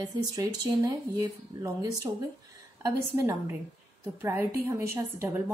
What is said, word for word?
ऐसे straight chain है, ये लॉन्गेस्ट हो गई। अब इसमें नंबरिंग, तो प्रायोरिटी हमेशा डबल